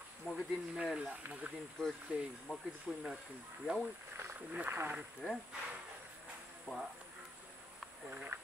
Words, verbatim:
මොකදින් නෑලා මොකදින් birthday මොකද පුන්නත් යව් එන්න කාර්යක වා